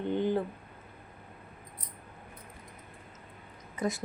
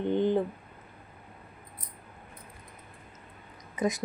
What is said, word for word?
ఇల్లు కృష్ణ